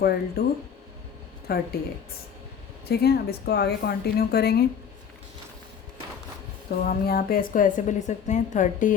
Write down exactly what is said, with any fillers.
Equal to thirty x. ठीक है, अब इसको आगे कंटिन्यू करेंगे तो हम यहाँ पे इसको ऐसे भी लिख सकते हैं थर्टी